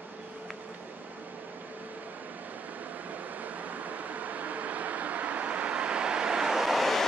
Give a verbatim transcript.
(no speech)